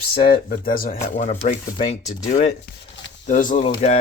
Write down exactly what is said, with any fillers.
upset but doesn't want to break the bank to do it. Those little guys